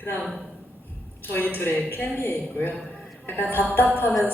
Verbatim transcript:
그다음 저희 둘의 케미에 있고요. 약간 답답하면서